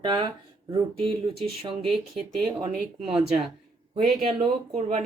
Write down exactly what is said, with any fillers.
পরোটা, রুটি, লুচির সঙ্গে খেতে অনেক মজা। হয়ে গেল কোরবানি